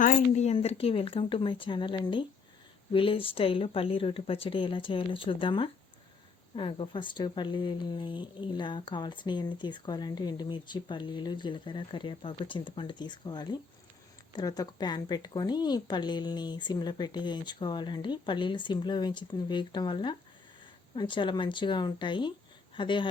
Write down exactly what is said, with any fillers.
Hi అండి, అందరికీ welcome to my channel అండి. విలేజ్ స్టైల్లో పల్లి రోటి పచ్చడి ఎలా చేయాలో చూద్దామా. ఫస్ట్ పల్లీలని ఇలా కావాల్సినవన్నీ తీసుకోవాలంటే ఎండుమిర్చి, పల్లీలు, జీలకర్ర, కరివేపాకు, చింతపండు తీసుకోవాలి. తర్వాత ఒక ప్యాన్ పెట్టుకొని పల్లీలని సిమ్లో పెట్టి వేయించుకోవాలండి. పల్లీలు సిమ్లో వేయించి వేయటం వల్ల చాలా మంచిగా ఉంటాయి. అదే